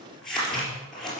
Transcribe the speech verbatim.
(no speech)